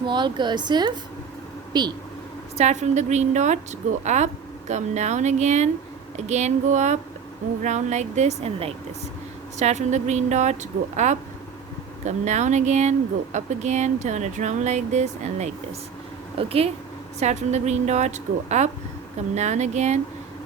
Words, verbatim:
small cursive P. Start from the green dot, go up, come down again, again go up, move around like this and like this. Start from the green dot, go up, come down again, go up again, turn it around like this and like this. Okay, start from the green dot, go up, come down again,